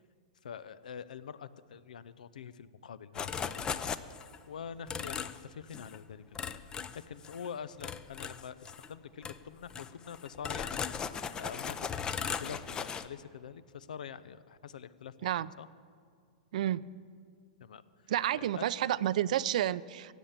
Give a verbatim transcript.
فالمرأة يعني تعطيه في المقابل، ونحن يعني متفقين على ذلك. لكن هو أسلم أنا لما استخدمت كلمة تمنح وتمنع فصار يعني أليس كذلك؟ فصار يعني حصل اختلاف. نعم. صح؟ امم تمام. لا عادي، ما فيهاش حاجة. ما تنساش